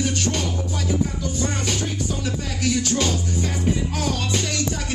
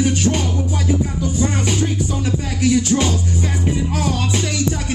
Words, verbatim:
the draw, but why you got those brown streaks on the back of your drawers? Asking it all, I'm staying